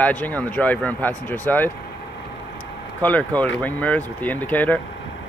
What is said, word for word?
Badging on the driver and passenger side. Colour coded wing mirrors with the indicator.